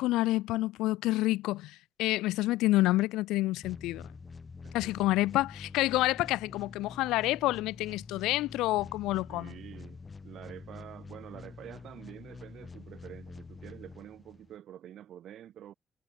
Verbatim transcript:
con arepa, no puedo, qué rico. Eh, me estás metiendo un hambre que no tiene ningún sentido. Casi con arepa. Claro, ¿y con arepa qué hacen? ¿Como que mojan la arepa o le meten esto dentro o cómo lo comen? Sí, la arepa, bueno, la arepa ya también depende de tu preferencia. Si tú quieres, le pones un poquito de proteína por dentro,